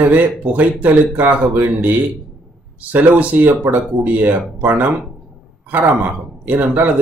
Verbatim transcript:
எனவே புகைத்தலுக்காக வேண்டி செலவு செய்யப்படக்கூடிய பணம் ஹராமாகும். ஏனென்றால் அது